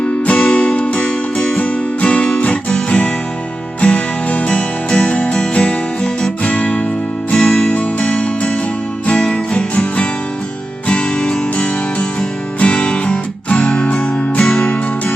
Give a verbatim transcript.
(no speech)